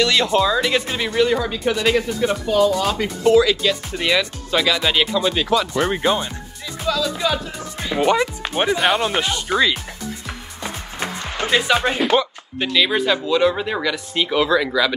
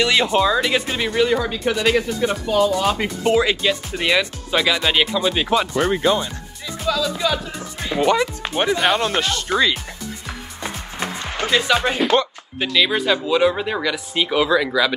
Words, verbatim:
really hard. I think it's gonna be really hard because I think it's just gonna fall off before it gets to the end. So I got an idea. Come with me. Come on. Where are we going? Dave, come on. Let's go out to the street. What? What is out on the street? Okay, stop right here. What? The neighbors have wood over there. We gotta sneak over and grab it.